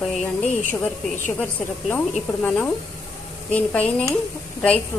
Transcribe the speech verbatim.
పోయండి ఈ sugar sugar సిరప్లో. ఇప్పుడు మనం దీనిపైనే డ్రై ఫ్రూట్